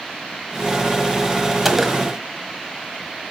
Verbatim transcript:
(no speech)